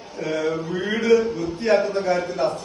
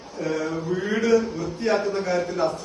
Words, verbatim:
വീട് വൃത്തിയാക്കുന്ന കാര്യത്തിൽ